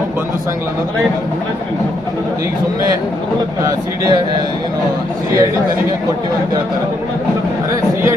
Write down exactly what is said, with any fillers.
ಬಂಧು ಸಂಘ ಈಗ ಸುಮ್ಮನೆ ಸಿ ಡಿ ಏನು ಸಿ ಐ ಡಿ ತನಿಖೆ ಕೊಟ್ಟಿವಿ ಅಂತ ಹೇಳ್ತಾರೆ. ಅದೇ ಸಿ ಐ